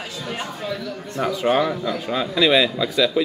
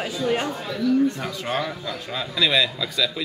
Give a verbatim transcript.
Actually, yeah. That's right, that's right. Anyway, like I said, put